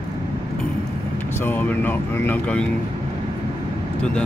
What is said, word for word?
So we're now we're now going to the